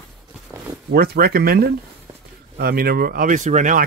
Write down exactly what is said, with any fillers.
worth recommending. Um, you know, obviously right now I